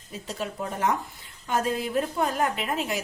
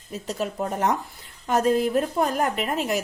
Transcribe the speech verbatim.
வித்துக்கள் போடலாம். அது விருப்பம் இல்லை அப்படின்னா நீங்கள்